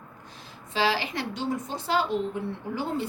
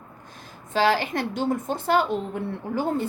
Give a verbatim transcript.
فإحنا ندّيهم الفرصة وبنقول لهم